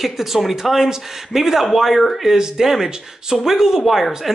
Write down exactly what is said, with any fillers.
kicked it so many times. Maybe that wire is damaged. So wiggle the wires. And